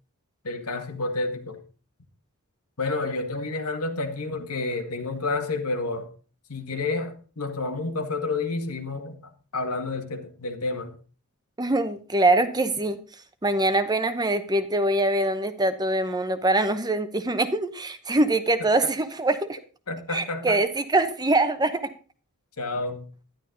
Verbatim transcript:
del caso hipotético. Bueno, yo te voy dejando hasta aquí porque tengo clase, pero si quieres, nos tomamos un café otro día y seguimos hablando del, te- del tema. Claro que sí. Mañana apenas me despierte voy a ver dónde está todo el mundo para no sentirme, sentir que todo se fue. Quedé psicoseada. Chao.